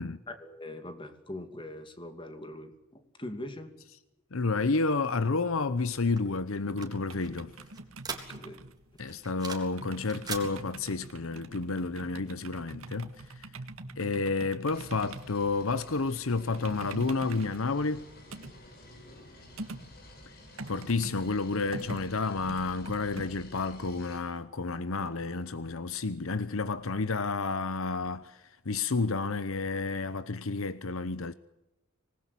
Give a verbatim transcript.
Mm. E vabbè, comunque è stato bello pure lui. Tu invece? Allora, io a Roma ho visto gli U due, che è il mio gruppo preferito. Sì. È stato un concerto pazzesco, cioè il più bello della mia vita sicuramente. E poi ho fatto Vasco Rossi, l'ho fatto al Maradona, quindi a Napoli. Fortissimo, quello pure c'ha un'età, ma ancora che regge il palco come, una- come un animale, io non so come sia possibile. Anche chi l'ha fatto una vita vissuta, non è che ha fatto il chirichetto della vita.